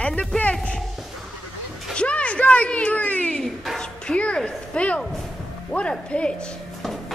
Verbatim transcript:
And the pitch. Strike, Strike three. three. Pure Phil. What a pitch.